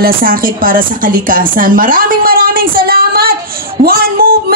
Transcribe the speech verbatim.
malasakit para sa kalikasan. Maraming maraming salamat. One movement.